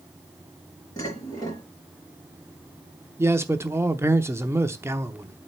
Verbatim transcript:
Yes, but to all appearances a most gallant one.